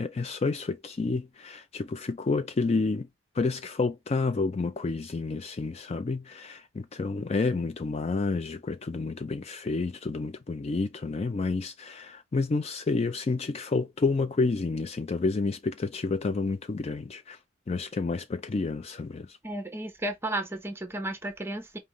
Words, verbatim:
É é só isso aqui? Tipo, ficou aquele parece que faltava alguma coisinha, assim, sabe. Então é muito mágico, é tudo muito bem feito, tudo muito bonito, né, mas mas não sei, eu senti que faltou uma coisinha, assim, talvez a minha expectativa estava muito grande. Eu acho que é mais pra criança mesmo. É, é isso que eu ia falar, você sentiu que é mais pra crianci